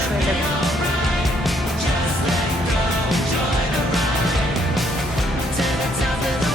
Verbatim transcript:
Şöyle.